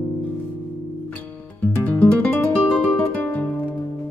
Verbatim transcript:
(no speech)